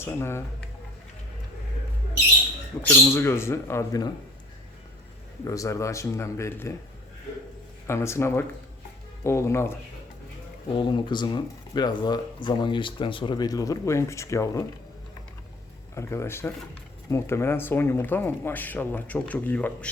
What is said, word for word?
Sana. Bu kırmızı gözlü albino. Gözler daha şimdiden belli. Anasına bak. Oğlunu al. Oğlumu kızımı biraz daha zaman geçtikten sonra belli olur. Bu en küçük yavru. Arkadaşlar muhtemelen son yumurta ama maşallah çok çok iyi bakmış.